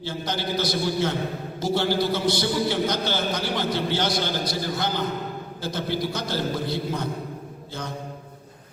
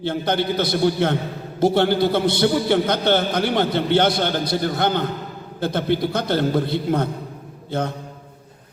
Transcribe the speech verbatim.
Yang tadi kita sebutkan, bukan itu kamu sebutkan kata kalimat yang biasa dan sederhana, tetapi itu kata yang berhikmat. Ya,